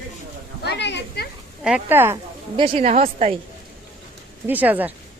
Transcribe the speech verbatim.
একটা বেশি না, হস্তাই বিশ হাজার।